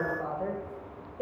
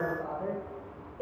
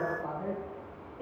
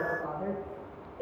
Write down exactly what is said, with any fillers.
Father,